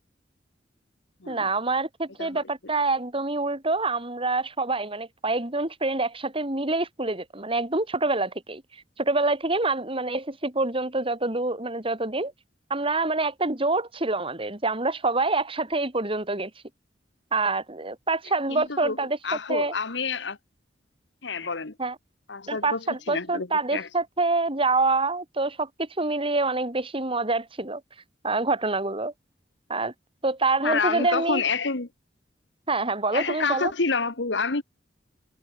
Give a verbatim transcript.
হুম। না, আমার ক্ষেত্রে এটা হয়েছে। ব্যাপারটা একদমই উল্টো। আমরা সবাই মানে কয়েকজন ফ্রেন্ড একসাথে মিলে স্কুলে যেতাম, মানে একদম ছোটবেলা থেকেই। ছোটবেলা থেকে মা- মানে এসএসসি পর্যন্ত যত দূর মানে যতদিন আমরা মানে একটা জোট ছিল আমাদের যে আমরা সবাই একসাথে এই পর্যন্ত গেছি। আর পাঁচ সাত কিন্তু বছর তাদের সাথে। আপু আমি আহ, হ্যাঁ বলেন। হ্যাঁ, পাঁচ এই সাত পাঁচ বছর সাত ছিলেন বছর তাদের সাথে তাদের একসাথে। সাথে যাওয়া, তো সবকিছু মিলিয়ে অনেক বেশি মজার ছিল আহ, ঘটনাগুলো। আর তো তার আর মধ্যে আমি যদি আমি। তখন এত হ্যাঁ হ্যাঁ, বলো, এত তুমি কাঁচা বলো। ছিলাম আপু। আমি